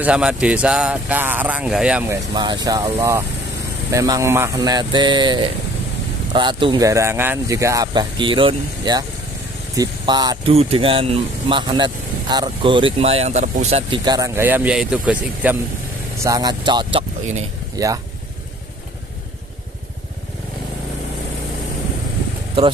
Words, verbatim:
Sama desa Karanggayam guys, Masya Allah. Memang magnete Ratu Garangan juga Abah Kirun ya, dipadu dengan magnet algoritma yang terpusat di Karanggayam yaitu Gus Ikdam, sangat cocok ini ya.